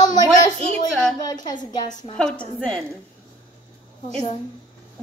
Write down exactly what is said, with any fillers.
Oh my what gosh, the ladybug has a gas mask. Hotzen. Hotzen.